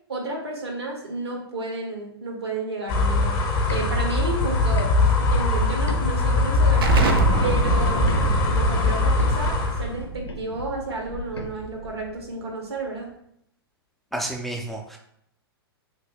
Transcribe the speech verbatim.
otras personas no pueden, no pueden llegar. Eh, para mí es injusto eso. Eh, yo no, no sé cómo se ve, pero otra cosa, ser despectivo hacia algo no, no es lo correcto sin conocer, ¿verdad? Así mismo.